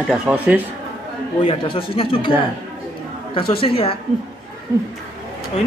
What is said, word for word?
Ada sosis. Oh ya, ada sosisnya juga. Ada, ada sosis ya. Hmm. Hmm.